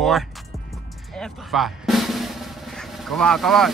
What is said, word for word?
four, and five. five. Come on, come on.